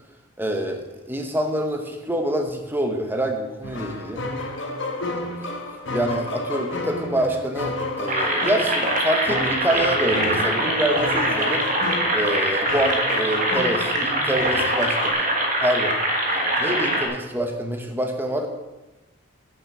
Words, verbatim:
Ee, insanların da fikri olmadan zikri oluyor herhangi bir konuyla ilgili. Yani atıyorum bir takım başkanı, gerçekten fark etmiyor, İtalya'da da öyle mesela. Günler nasıl izledi? Ee, Juan e, Perez, İtalyan eski başkanı, pardon. Neydi İtalyan eski başkanı, meşhur başkanı var?